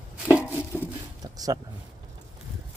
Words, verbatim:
Tắc sắt